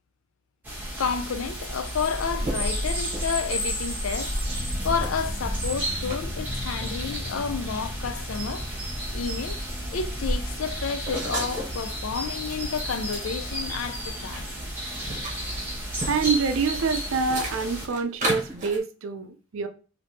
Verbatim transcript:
Component uh, for a writer it's a editing test. For a support tool it's handling a mock customer email. It takes the pressure off performing in the conversation at the task. And reduces the unconscious base to your